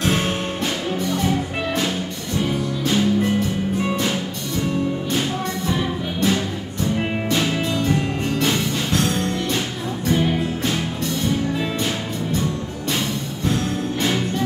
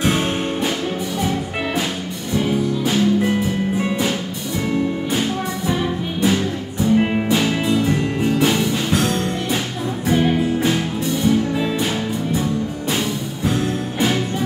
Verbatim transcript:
(no speech)